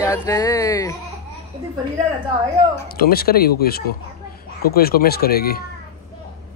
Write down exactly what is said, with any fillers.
तू मिस करेगी कुकू इसको? कुकू इसको मिस करेगी।